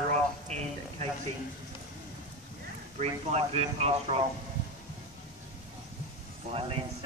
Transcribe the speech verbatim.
Ross and Casey. Green flag, Bert Ostrov. By Lance.